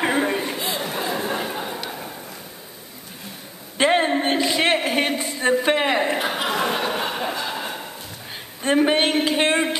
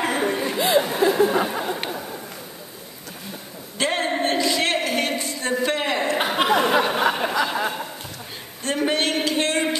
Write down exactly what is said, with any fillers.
Then the shit hits the fan. The main character